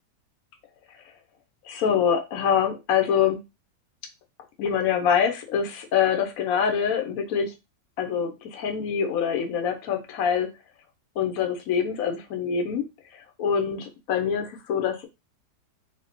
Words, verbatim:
So, ha also, wie man ja weiß, ist, äh, das gerade wirklich also, das Handy oder eben der Laptop Teil unseres Lebens, also von jedem. Und bei mir ist es so, dass